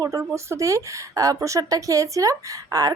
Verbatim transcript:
পটল পোস্ত দিয়ে প্রসাদটা খেয়েছিলাম। আর